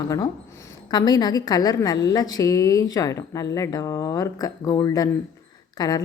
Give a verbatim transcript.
ஆகணும். கம்பைன் ஆகி கலர் நல்லா சேஞ்ச் ஆகிடும். நல்ல டார்க் கோல்டன் கலர்